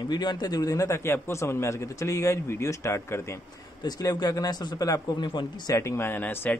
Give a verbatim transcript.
Video अंत तक जरूर देखना ताकि आपको समझ में आ सके। तो चलिए गाइस वीडियो स्टार्ट करते हैं। तो इसके लिए आपको क्या करना है, सबसे पहले आपको अपने फोन की सेटिंग में आ जाना है। सेट